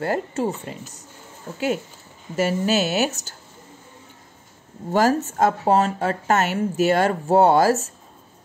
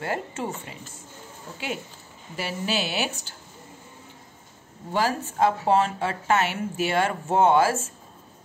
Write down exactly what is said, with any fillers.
were two friends. Okay. Then next, once upon a time there was